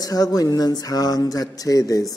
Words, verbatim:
하고 있는 사항 자체에 대해서